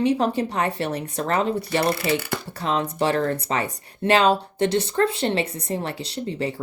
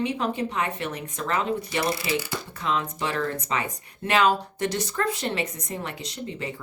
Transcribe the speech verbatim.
creamy pumpkin pie filling surrounded with yellow cake, pecans, butter, and spice. Now, the description makes it seem like it should be bakery